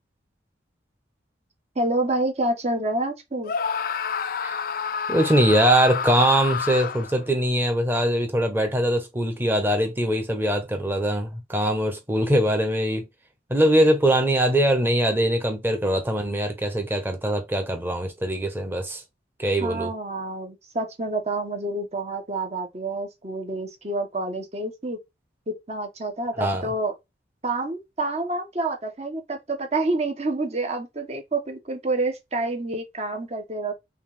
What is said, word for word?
Hello भाई, क्या चल रहा है आजकल। कुछ नहीं यार, काम से फुर्सत ही नहीं है। बस आज अभी थोड़ा बैठा था तो स्कूल की याद आ रही थी, वही सब याद कर रहा था, काम और स्कूल के बारे में ही। मतलब ये जो पुरानी यादें और नई यादें, इन्हें कंपेयर कर रहा था मन में यार, कैसे क्या करता था, अब क्या कर रहा हूँ, इस तरीके से बस। क्या ही बोलूँ। हाँ यार, सच में बताओ, मुझे भी बहुत याद आती है स्कूल डेज की और कॉलेज डेज की। कितना अच्छा था तब तो। हाँ। काम काम वाम क्या होता था ये तब तो पता ही नहीं था मुझे। अब तो देखो, बिल्कुल पूरे टाइम ये काम करते रहो।